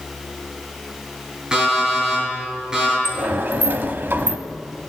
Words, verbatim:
(no speech)